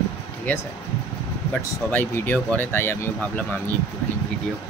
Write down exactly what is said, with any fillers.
ঠিক আছে, বাট সবাই ভিডিও করে তাই আমিও ভাবলাম আমি একটুখানি ভিডিও